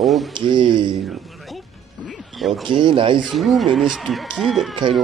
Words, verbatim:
Okay. Okay, nice. You managed to kill that kind of